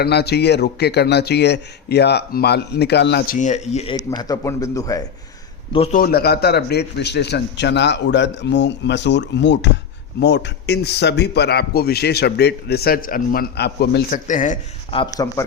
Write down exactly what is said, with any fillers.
करना चाहिए, रुक के करना चाहिए या माल निकालना चाहिए, ये एक महत्वपूर्ण बिंदु है। दोस्तों लगातार अपडेट विश्लेषण चना, उड़द, मूंग, मसूर, मूठ, मोठ इन सभी पर आपको विशेष अपडेट, रिसर्च अनुमान आपको मिल सकते हैं। आप संपर्क